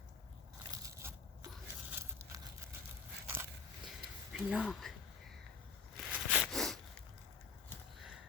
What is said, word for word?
พี่น้อง